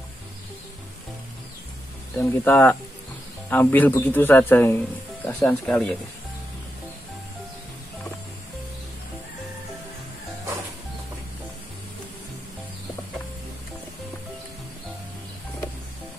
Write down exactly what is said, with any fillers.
Dan kita ambil begitu saja, kasihan sekali ya guys.